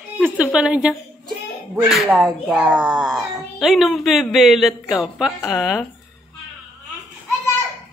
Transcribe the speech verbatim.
Gusto pala niya. Bulaga. Ay, nambebelat ka pa, ah.